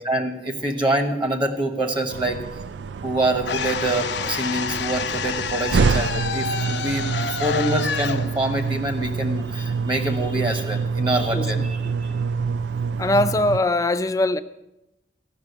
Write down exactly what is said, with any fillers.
And if we join another two persons like who are good at uh, singing, who are good at the productions as well, if we four members can form a team and we can make a movie as well in our Yes. budget. And also, uh, as usual,